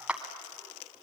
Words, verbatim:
(no speech)